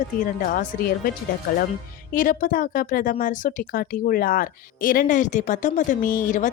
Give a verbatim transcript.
இருபத்தி இரண்டு ஆசிரியர் வெற்றிடங்களும் இருப்பதாக பிரதமர் சுட்டிக்காட்டியுள்ளார். இரண்டாயிரத்தி பத்தொன்பது மே இருபத்தி